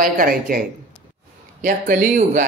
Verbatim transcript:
काय करायचे आहेत. या कलियुगात